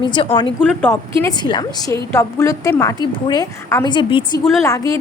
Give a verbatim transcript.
আমি যে অনেকগুলো টব কিনেছিলাম সেই টবগুলোতে মাটি ভরে আমি যে বিচিগুলো লাগিয়ে